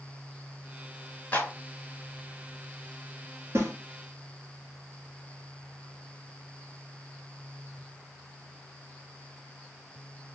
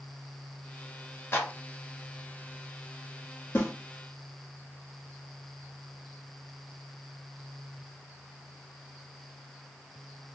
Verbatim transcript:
(no speech)